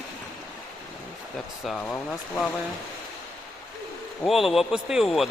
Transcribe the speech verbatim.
Ось так сало у нас плаває. Голову опусти у воду.